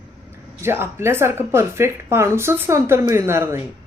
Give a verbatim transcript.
म्हणजे आपल्यासारखं परफेक्ट माणूसच नंतर मिळणार नाही.